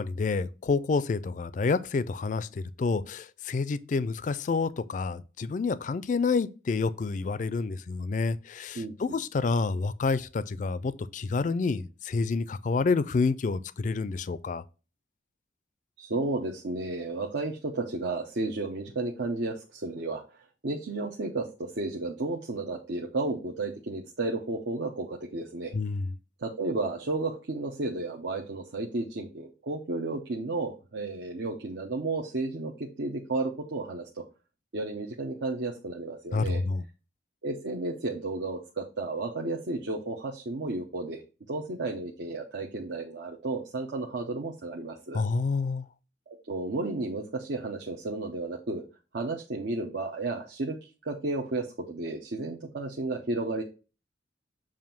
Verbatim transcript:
りで、高校生とか大学生と話していると、政治って難しそうとか、自分には関係ないってよく言われるんですよね。うん。どうしたら若い人たちがもっと気軽に政治に関われる雰囲気を作れるんでしょうか？そうですね。若い人たちが政治を身近に感じやすくするには、日常生活と政治がどうつながっているかを具体的に伝える方法が効果的ですね。うん。例えば、奨学金の制度やバイトの最低賃金、公共料金の、えー料金なども政治の決定で変わることを話すと、より身近に感じやすくなりますよね。なるほど。エスエヌエス や動画を使った分かりやすい情報発信も有効で、同世代の意見や体験談があると参加のハードルも下がります。ああ。と、無理に難しい話をするのではなく、話してみる場や知るきっかけを増やすことで、自然と関心が広がり